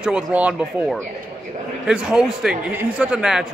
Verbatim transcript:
with Ron before. His hosting, he's such a natural.